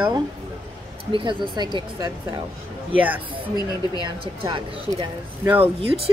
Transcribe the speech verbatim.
Because the psychic said so. Yes. We need to be on TikTok. She does. No, YouTube.